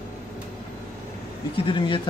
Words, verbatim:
İki dilim yeter.